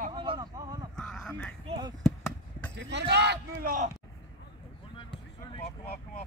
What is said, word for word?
Müller! Kom af, kom af, kom af.